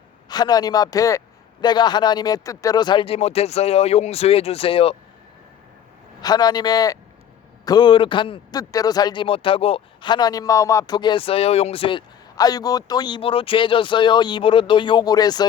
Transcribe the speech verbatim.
하나님 앞에 내가 하나님의 뜻대로 살지 못했어요. 용서해 주세요. 하나님의 거룩한 뜻대로 살지 못하고 하나님 마음 아프게 했어요. 용서해. 아이고 또 입으로 죄졌어요. 입으로 또 욕을 했어요.